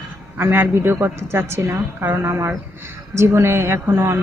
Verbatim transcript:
আমি আর ভিডিও করতে চাচ্ছি না, কারণ আমার জীবনে এখনও আমি